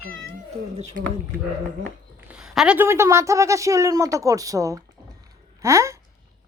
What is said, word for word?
আরে তুমি তো মাথা বাঁকা শিওলের মতো করছো। হ্যাঁ